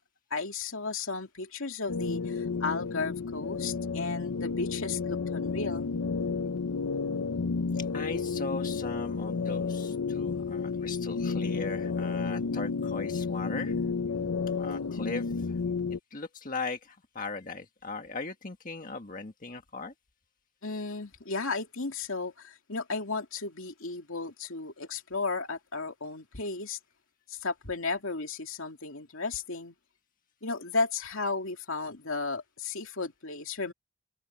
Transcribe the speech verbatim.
I saw some pictures of the Algarve coast, and the beaches looked unreal. I saw some of those too. Uh, crystal clear, uh, turquoise water, uh, cliff. It looks like paradise. Are, are you thinking of renting a car? Mm, yeah, I think so. You know, I want to be able to explore at our own pace, stop whenever we see something interesting. You know, that's how we found the seafood place.